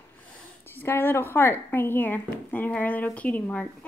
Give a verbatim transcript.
She's got a little heart right here and her little cutie mark.